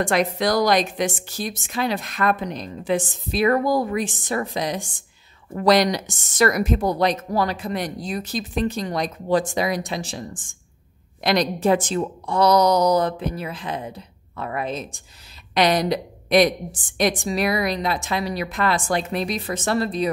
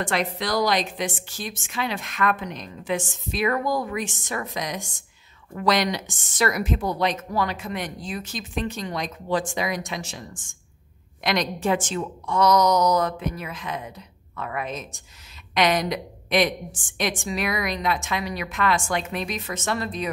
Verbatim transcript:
I feel like this keeps kind of happening. This fear will resurface when certain people like want to come in. You keep thinking like, what's their intentions? And it gets you all up in your head. All right. And it's, it's mirroring that time in your past. Like maybe for some of you,